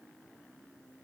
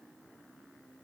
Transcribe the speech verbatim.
(no speech)